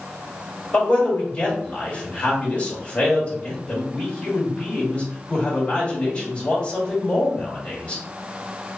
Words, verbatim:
But whether we get life and happiness or fail to get them, we human beings who have imaginations want something more nowadays.